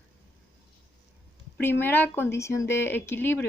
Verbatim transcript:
Primera condición de equilibrio.